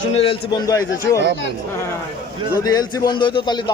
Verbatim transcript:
শুনে এলসি বন্ধ হয়েছে যদি এলসি বন্ধ হইতো তাহলে